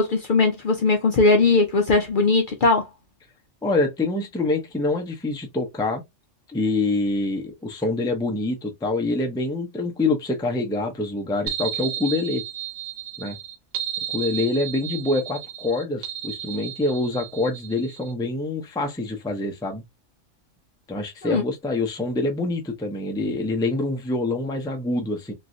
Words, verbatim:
outro instrumento que você me aconselharia, que você acha bonito e tal? Olha, tem um instrumento que não é difícil de tocar e o som dele é bonito e tal, e ele é bem tranquilo para você carregar para os lugares e tal, que é o ukulele, né? O ukulele, ele é bem de boa, é quatro cordas o instrumento e os acordes dele são bem fáceis de fazer, sabe? Então acho que você ia Hum, gostar. E o som dele é bonito também, ele, ele lembra um violão mais agudo, assim.